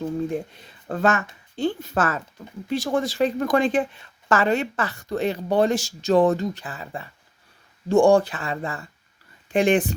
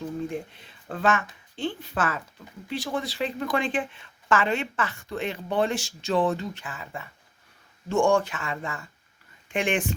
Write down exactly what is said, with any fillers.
میده و این فرد پیش خودش فکر میکنه که برای بخت و اقبالش جادو کردن، دعا کردن، طلسم